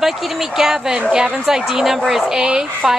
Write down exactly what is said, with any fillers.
Lucky to meet Gavin. Gavin's I D number is A five